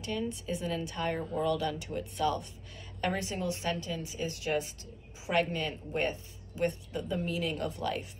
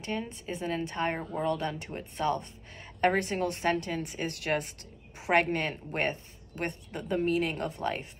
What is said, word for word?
Sentence is an entire world unto itself. Every single sentence is just pregnant with with the, the meaning of life.